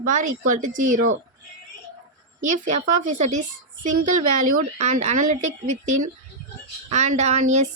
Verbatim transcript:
bar equal to zero. If f of z is single valued and analytic within and on a